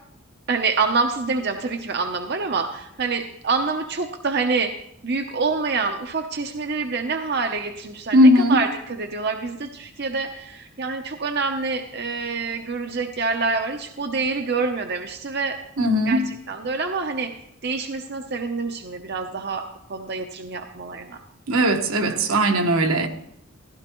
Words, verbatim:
Hani, anlamsız demeyeceğim, tabii ki bir anlamı var ama, hani, anlamı çok da, hani, büyük olmayan ufak çeşmeleri bile ne hâle getirmişler, Hı ne hı. kadar dikkat ediyorlar. Bizde Türkiye'de, yani, çok önemli, eee, görülecek yerler var, hiç bu değeri görmüyor demişti ve Hı hı. gerçekten de öyle ama, hani, değişmesine sevindim şimdi biraz daha bu konuda yatırım yapmalarına. Evet, evet, aynen öyle.